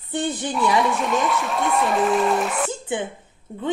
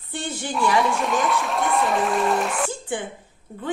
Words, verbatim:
C'est génial. Je l'ai acheté sur le site